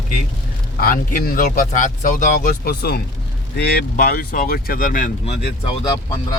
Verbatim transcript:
नक्की. आणखीन जवळपास आज चौदा ऑगस्ट पासून ते बावीस ऑगस्टच्या दरम्यान म्हणजे चौदा पंधरा